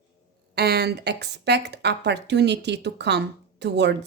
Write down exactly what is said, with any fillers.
and expect opportunity to come towards